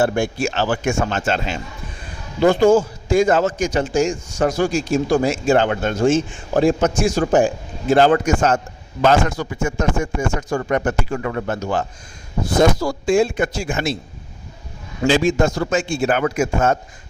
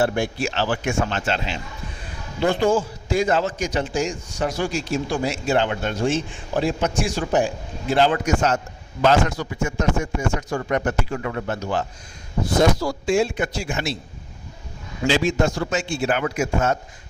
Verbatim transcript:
Bag की आवक के समाचार हैं। दोस्तों, तेज आवक के चलते सरसों की कीमतों में गिरावट दर्ज हुई और ये पच्चीस रुपये गिरावट के साथ बासठ सौ पचहत्तर से तिरसठ सौ रुपये प्रति क्विंटल में बंद हुआ। सरसों तेल कच्ची घनी में भी दस रुपये की गिरावट के साथ